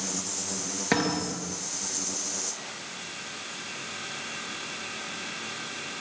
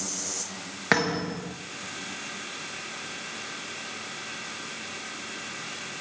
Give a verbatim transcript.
(no speech)